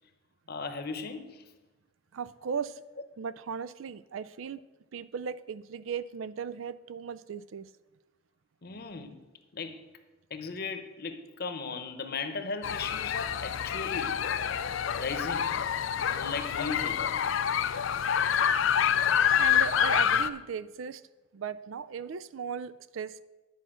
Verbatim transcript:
Uh, have you seen? Of course, but honestly, I feel people like exaggerate mental health too much these days. Hmm. Like exaggerate. Like come on, the mental health issues are actually rising. Like what do you think? And I agree they exist, but now every small stress